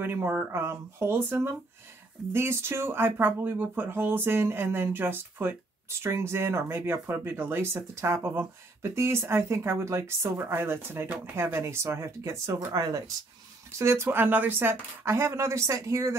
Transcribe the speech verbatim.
any more um, holes in them. These two I probably will put holes in and then just put strings in, or maybe I'll put a bit of lace at the top of them. But these, I think I would like silver eyelets, and I don't have any, so I have to get silver eyelets. So that's another set. I have another set here that